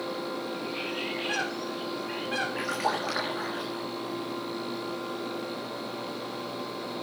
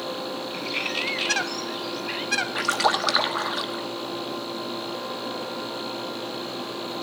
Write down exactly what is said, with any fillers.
(no speech)